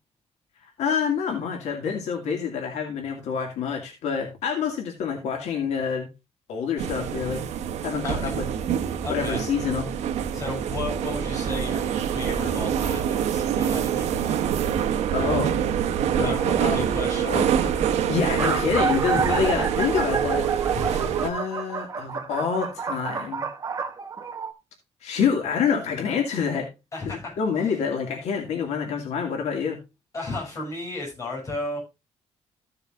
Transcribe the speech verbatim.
Uh, not much. I've been so busy that I haven't been able to watch much, but I've mostly just been like watching uh older stuff really. Haven't caught up with whatever Okay. seasonal. So what what would you say your favorite of all time is? Oh, Not not a question. yeah, no kidding. You just really gotta think about that. Uh, of all time. Shoot, I don't know if I can answer that. There's so many that like I can't think of one that comes to mind. What about you? Uh, for me, it's Naruto.